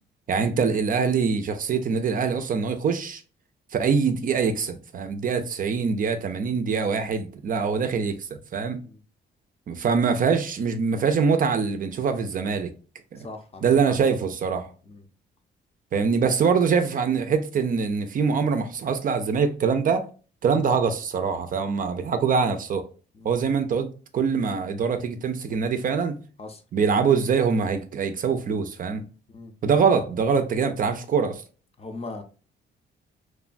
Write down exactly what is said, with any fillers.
يعني انت ال- الاهلي، شخصيه النادي الاهلي اصلا ان هو يخش في اي دقيقه يكسب، فاهم؟ دقيقه تسعين، دقيقه تمانين، دقيقه واحد، لا هو داخل يكسب، فاهم؟ فما فيهاش، مش ما فيهاش المتعه اللي بنشوفها في الزمالك. صح، ده عندك اللي انا حق. شايفه الصراحه. مم. فاهمني؟ بس برضه شايف عن حته ان ان في مؤامره محصوره حاصله على الزمالك، الكلام ده الكلام ده هجس الصراحه، فهم بيضحكوا بقى على نفسهم. هو مم. زي ما انت قلت، كل ما اداره تيجي تمسك النادي فعلا حصل. بيلعبوا ازاي هم هيك- هيكسبوا فلوس، فاهم؟ مم. وده غلط، ده غلط، انت كده ما بتلعبش كوره اصلا. هما